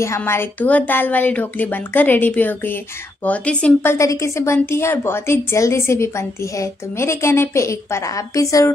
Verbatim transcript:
हमारी तुअर दाल वाली ढोकली बनकर रेडी भी हो गई है। बहुत ही सिंपल तरीके से बनती है और बहुत ही जल्दी से भी बनती है। तो मेरे कहने पे एक बार आप भी जरूर